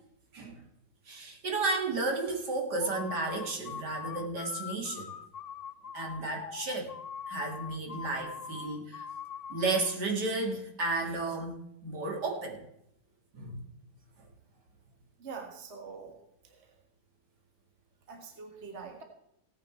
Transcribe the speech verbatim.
You know, I'm learning to focus on direction rather than destination, and that shift has made life feel less rigid and um, more open. Yeah, so absolutely right.